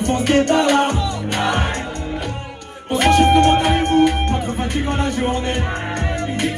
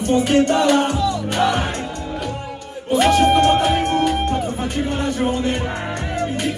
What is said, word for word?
Foncez dans la on s'enchaîne comme un vous, pas trop fatiguant la journée.